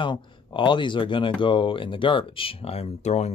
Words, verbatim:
Now, all these are going to go in the garbage. I'm throwing